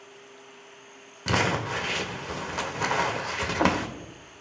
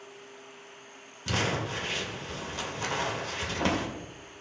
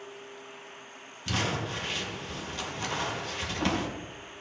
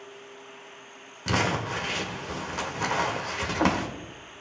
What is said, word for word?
(no speech)